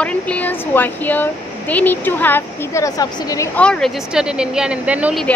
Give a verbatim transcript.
Foreign players who are here, they need to have either a subsidiary or registered in India, and then only they